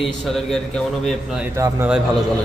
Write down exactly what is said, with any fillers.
এই সালের গাড়ি কেমন হবে এটা আপনারাই ভালো চলে।